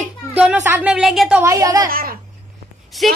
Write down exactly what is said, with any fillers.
दोनों साथ में लेंगे तो भाई अगर